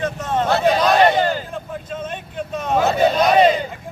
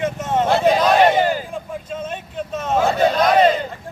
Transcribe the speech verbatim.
ఐక్యత